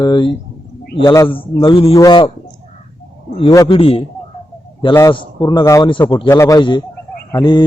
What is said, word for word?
याला नवीन युवा युवा पिढी याला पूर्ण गावाने सपोर्ट केला पाहिजे आणि